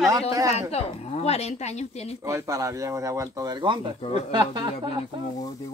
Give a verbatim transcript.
cuarenta años tiene usted. Hoy para viejo se ha vuelto vergón. Pero los días vienen como